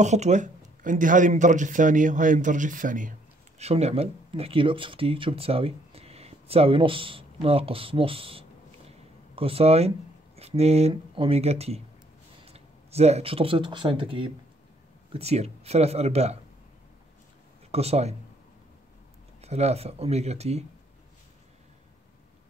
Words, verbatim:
خطوة عندي هذه من الدرجة الثانية وهي من الدرجة الثانية. شو بنعمل؟ نحكي له اكس اوف تي شو بتساوي؟ بتساوي نص ناقص نص كوساين اثنين اوميجا تي زائد شو تبسيط كوساين تكعيب؟ بتصير ثلاث ارباع الكوساين ثلاثة اوميجا تي